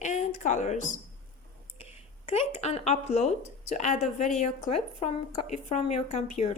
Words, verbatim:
and colors. Click on Upload to add a video clip from, from your computer.